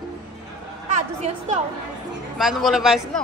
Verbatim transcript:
Ah, duzentos dólares. Mas não vou levar isso não.